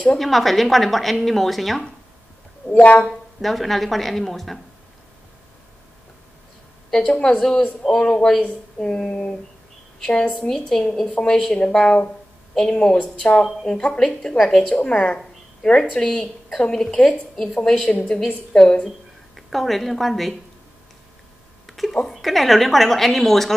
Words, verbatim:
trước. Nhưng mà phải liên quan đến bọn animals nhá. Dạ. Yeah. Đâu chỗ nào liên quan đến animals nào? The Chokma Zoo is always um, transmitting information about animals cho public, tức là cái chỗ mà directly communicate information to visitors. Cái câu đấy liên quan đến gì? Cái, cái này là liên quan đến bọn animals.